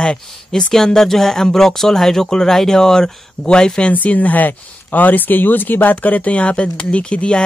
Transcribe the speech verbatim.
है। इसके अंदर जो है एम्ब्रोक्सोल हाइड्रोक्लोराइड है और ग्वाइफेंसिन है। और इसके यूज की बात करें तो यहाँ पे लिख दिया है